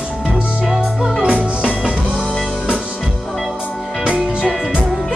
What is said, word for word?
(no speech)